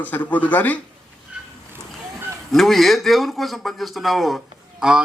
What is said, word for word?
సరిపోదు కానీ నువ్వు ఏ దేవుని కోసం పనిచేస్తున్నావో